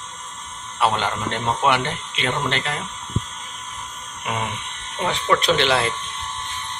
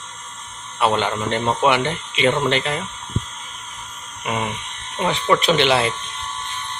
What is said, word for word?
Awala raman din makuha, clear raman din kayo. Hmm. Mga sports on the light.